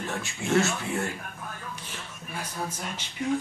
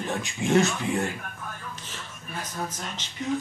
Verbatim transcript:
Ein Spiel spielen. Lass uns ein Spiel